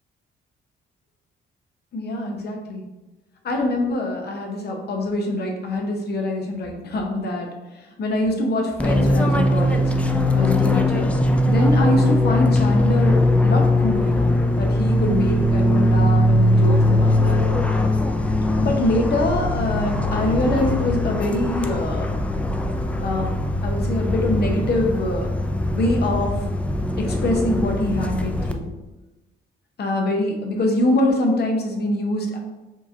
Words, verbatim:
Yeah, exactly. I remember I had this ob- observation right. I had this realization right now that when I used to watch Friends when I was So in I think college, that's true. I was a My teenager. digestion Then I used to find Chandler a lot cool, you know, that he could make everyone laugh and the jokes that he said were really fun. But later, uh, I realized it was a very, uh, uh, I would say, a bit of negative uh, way of expressing what he had been through. Uh, very because humor sometimes has been used